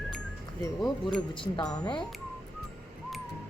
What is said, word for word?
그리고 물을 묻힌 다음에